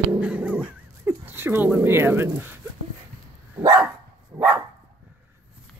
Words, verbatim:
She won't let me have it.